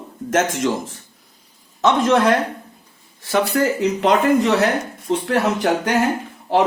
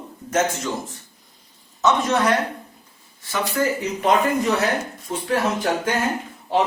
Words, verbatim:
Death Jones. अब जो है सबसे इंपॉर्टेंट जो है उस पर हम चलते हैं और